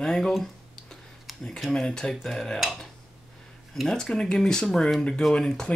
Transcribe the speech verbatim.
angle, and then come in and take that out. And that's going to give me some room to go in and clean